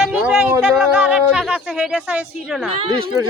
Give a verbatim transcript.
Interlock আর একটা আছে হেডে সাই ছিল না।